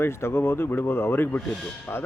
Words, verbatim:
ತಗೋಬೋದು ಬಿಡ್ಬೋದು, ಅವ್ರಿಗೆ ಬಿಟ್ಟಿದ್ದು.